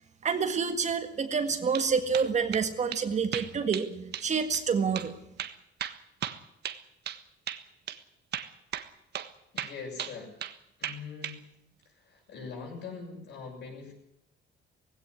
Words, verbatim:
And the future becomes more secure when responsibility today shapes tomorrow. Yes, sir. Mm, long-term uh, benef-